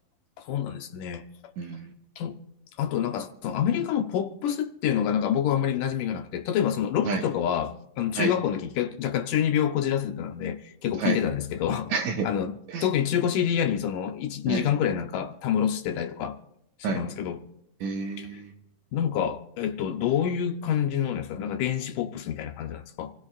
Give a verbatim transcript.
そうなんですね。うん。と、あとなんかそのアメリカのポップスっていうのがなんか僕はあんまり馴染みがなくて、例えばそのロックとかはい。は、あの中学校はい。の時若干中二病をこじらせてたので結構聞いてたんはい。ですけど、あの、特に中古 シーディー 屋にそのいち、2はい。時間くらいなんかたむろしてたりとかしてはい。たんですけど、えーなんか、えっと、どういう感じのですか？なんか電子ポップスみたいな感じなんですか？